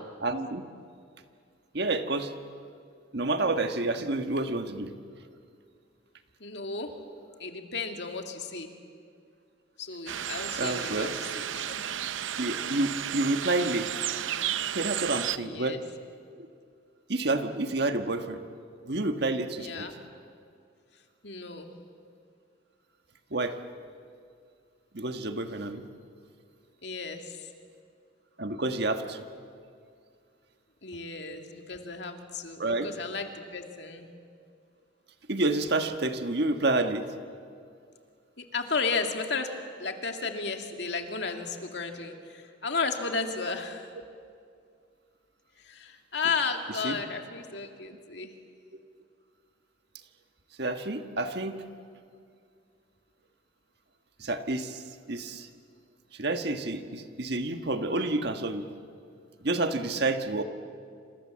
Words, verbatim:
And yeah, because no matter what I say, you're still going to do what you want to do. No, it depends on what you say. So I would say it Uh, depends on what you well, say. you, you, you reply late. Okay, that's what I'm saying. Well, Yes. if you had if you had a boyfriend, will you reply late to his Yeah. text? No. Why? Because he's your boyfriend, abi? Yes. And because you have to, Yes. Because I have to. Because I right? like the person. If your sister should text you, will you reply her late? I thought yes. My sister like texted me yesterday, like when I was in school currently. I'm not responding to her. Ah You God, I see? feel so guilty. So I feel I think it's a, it's, it's should I say it's a, it's, it's a you problem. Only you can solve it. You just have to decide to work.